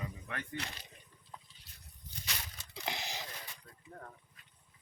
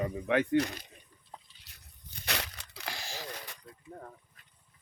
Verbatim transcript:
আমি বাইসি